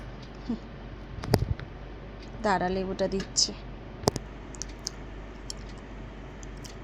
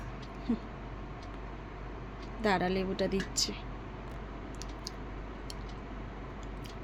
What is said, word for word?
দাঁড়া লেবুটা দিচ্ছে।